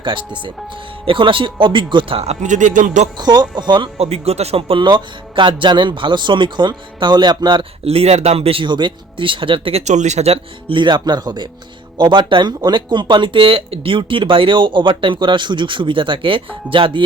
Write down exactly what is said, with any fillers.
আসতেছে। এখন আসি অভিজ্ঞতা। আপনি যদি একজন দক্ষ হন, অভিজ্ঞতা সম্পন্ন, কাজ জানেন, ভালো শ্রমিক হন, তাহলে আপনার লিরার দাম বেশি হবে, ত্রিশ হাজার থেকে চল্লিশ হাজার লিরা আপনার হবে। ওভারটাইম, অনেক কোম্পানিতে ডিউটির বাইরেও ওভারটাইম করার সুযোগ সুবিধা থাকে, যা দিয়ে